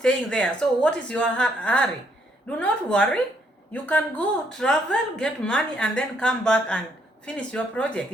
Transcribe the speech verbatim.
staying there. So what is your hurry? Do not worry. You can go travel, get money, and then come back and finish your project.